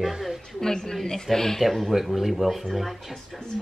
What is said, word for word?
Yeah. My goodness. That would, that would work really well for me.